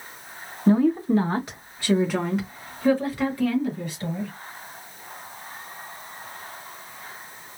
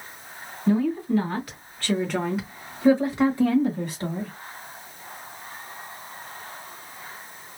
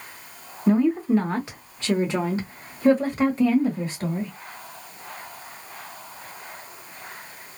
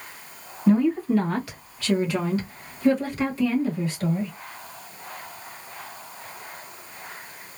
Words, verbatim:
No, you have not, she rejoined. You have left out the end of your story.